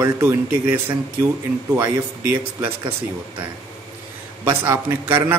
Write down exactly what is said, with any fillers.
Equal to integration Q into I F D x plus का सी होता है। बस आपने करना